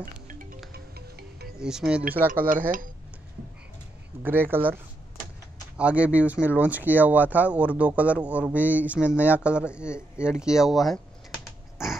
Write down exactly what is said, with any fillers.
इसमें दूसरा कलर है ग्रे कलर, आगे भी उसमें लॉन्च किया हुआ था और दो कलर और भी इसमें नया कलर ऐड किया हुआ है।